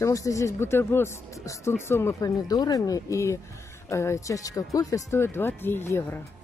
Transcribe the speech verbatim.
Потому что здесь бутерброд с тунцом и помидорами и э, чашечка кофе стоит два-три евро.